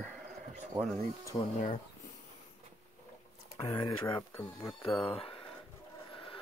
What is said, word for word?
There's one in each one there. And I just wrapped them with uh,